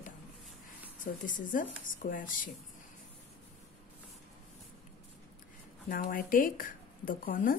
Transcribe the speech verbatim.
rectangle. So this is a square shape. Now I take the corners